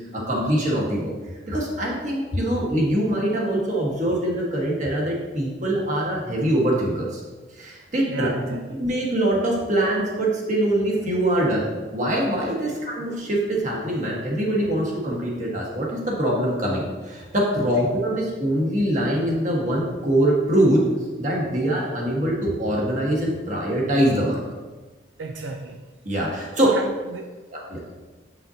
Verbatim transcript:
a completion of the work. Because I think, you know, you might have also observed in the current era that people are a heavy overthinkers. They Yeah, try to exactly. make lot of plans, but still only few are done. Why? Why this kind of shift is happening, man? Everybody wants to complete their task. What is the problem coming? The problem is only lying in the one core truth that they are unable to organize and prioritize the work. Exactly. Yeah. So, And the, yeah, yeah.